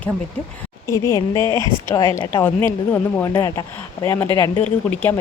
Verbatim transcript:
കുടിക്കാൻ പറ്റും. ഇത് എൻ്റെ സ്ട്രോ അല്ല കേട്ടോ, ഒന്ന് എൻ്റെത് ഒന്ന് മോൻ്റെ കേട്ടോ. അപ്പോൾ ഞാൻ പറഞ്ഞിട്ട് രണ്ടുപേർക്ക് കുടിക്കാൻ